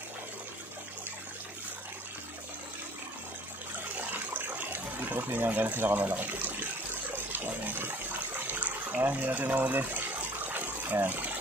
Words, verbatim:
Dito kasi nga ganun sila kamalaki. Ah, hindi natin mahuli. Ayan.